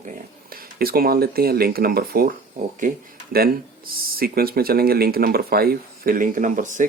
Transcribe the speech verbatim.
गए हैं। इसको मान लेते हैं link number four. Okay, then sequence में चलेंगे लिंक नंबर फाइव, फिर लिंक नंबर सिक्स,